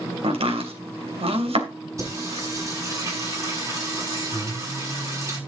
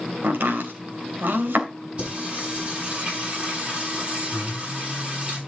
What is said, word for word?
(no speech)